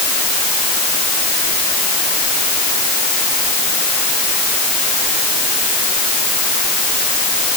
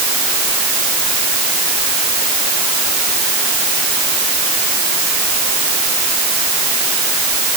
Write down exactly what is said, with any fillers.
(no speech)